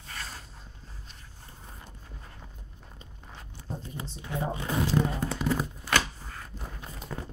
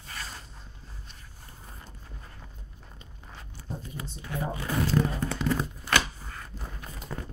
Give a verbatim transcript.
But they can see that out.